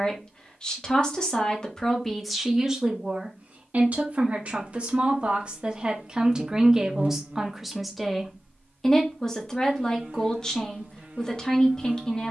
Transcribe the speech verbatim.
She tossed aside the pearl beads she usually wore and took from her trunk the small box that had come to Green Gables on Christmas Day. In it was a thread-like gold chain with a tiny pink enamel